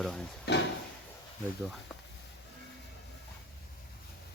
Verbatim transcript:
કરવાની છે. જો